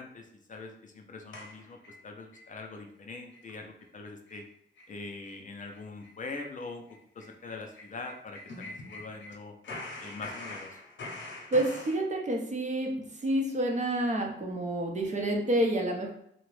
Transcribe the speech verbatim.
y sabes que siempre son lo mismo, pues tal vez buscar algo diferente, algo que tal vez esté eh, en algún pueblo, un poquito cerca de la ciudad, para que también se vuelva de nuevo eh, más novedoso. Pues fíjate que sí, sí suena como diferente y a la